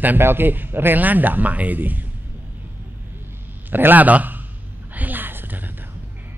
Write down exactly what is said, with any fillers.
tempel ke rela ndak mak ini? Rela toh? Rela, saudara tahu.